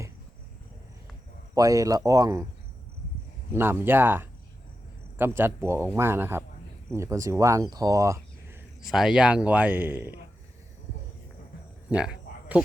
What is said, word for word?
ปล่อยละอองน้ำยากำจัดปลวกออกมานะครับนี่เป็นสิว่างทอสายยางไว้เนี่ย